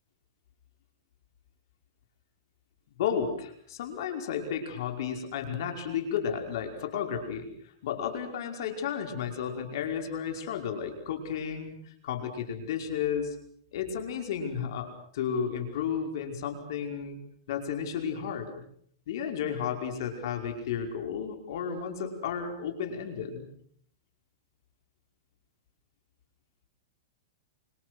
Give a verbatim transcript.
Both. Sometimes I pick hobbies I'm naturally good at, like photography, but other times I challenge myself in areas where I struggle, like cooking, complicated dishes. It's amazing uh, to improve in something that's initially hard. Do you enjoy hobbies that have a clear goal or ones that are open ended?